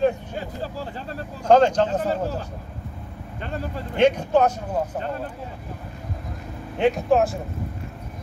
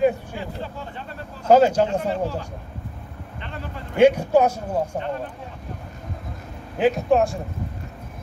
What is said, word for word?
Солай жалғаса қойдыршы. Екі құты ашыр қылақса қала. Екі құты ашыр.